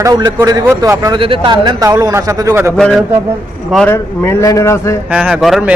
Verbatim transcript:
এটা উল্লেখ করে দিব। তো আপনারা যদি তার নেন তাহলে ওনার সাথে যোগাযোগ করবেন। ঘরের মেইন লাইনের আছে। হ্যাঁ হ্যাঁ ঘরের